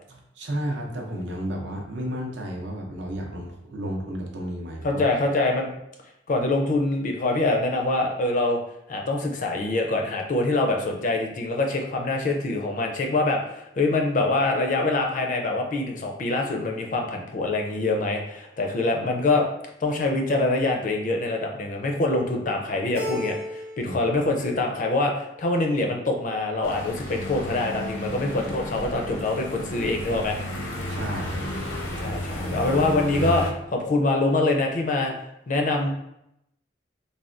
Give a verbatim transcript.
ใช่ครับ แต่ผมยังแบบว่าไม่มั่นใจว่าแบบเราอยากลงลงทุนกับตรงนี้ไหมเพเข้าใจราะว่าเข้าใจมันก่อนจะลงทุนบิตคอยพี่อาจแนะนำว่าเออเราอาจต้องศึกษาเยอะๆก่อนหาตัวที่เราแบบสนใจจริงๆแล้วก็เช็คความน่าเชื่อถือของมันเช็คว่าแบบเฮ้ยมันแบบว่าระยะเวลาภายในแบบว่าปีถึงสองปีล่าสุดมันมีความผันผวนอะไรอย่างนี้เยอะไหมแต่คือแล้วมันก็ต้องใช้วิจารณญาณตัวเองเยอะในระดับหนึ่งอะไม่ควรลงทุนตามใครพี่อะพูดเงี้ยบิตคอยเราไม่ควรซื้อตามใครเพราะว่าถ้าวันหนึงเหรียญมันตกมาเราอาจรู้สึกไปโทษเขาได้ตามจริงมันก็ไม่ควรโทษเขาเพราะตอนจบเราเป็นคนซื้อเองใช่ไหม ใช่ใช่ใช่เอาเป็นว่าวันนี้ก็ขอบคุณวาโลมากเลยนะที่มาแนะนำ